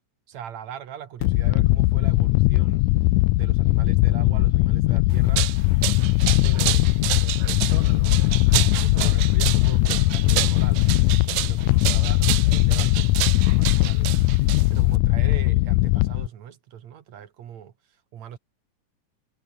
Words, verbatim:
O sea, a la larga, la curiosidad de ver cómo fue la evolución de los animales del agua, los animales de la tierra, de la persona, ¿no? Eso ya como moral, pero como traer antepasados nuestros, ¿no? Traer como humanos